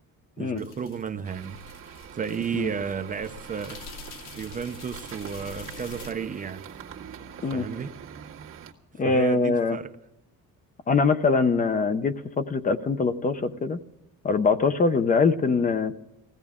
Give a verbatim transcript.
مش امم بيخرجوا منها يعني. تلاقيه امم آه، لعب في في يوفنتوس وفي كذا فريق يعني. امم فاهمني؟ فهي دي آه، الفرق. انا مثلا جيت في فتره ألفين وتلتاشر كده أربعتاشر، زعلت ان